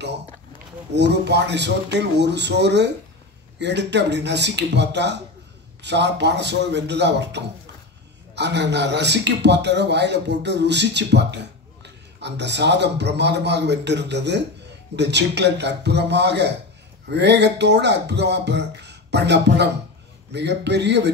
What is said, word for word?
அர்த்தம். ஒரு பானை சோற்றில் ஒரு சோறு எடுத்து அப்படி நசுக்கி பார்த்தா சா பானை சோறு வெந்துதான் அர்த்தம். ஆனால் நான் ரசிக்கு பார்த்தேன், வாயில் போட்டு ருசித்து பார்த்தேன். அந்த சாதம் பிரமாதமாக வெந்திருந்தது. இந்த சிக்லெட் அற்புதமாக வேகத்தோடு அற்புதமாக பண்ண படம் மிகப்பெரிய